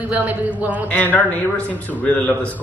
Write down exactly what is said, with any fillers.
We will, maybe we won't. And our neighbors seem to really love the school.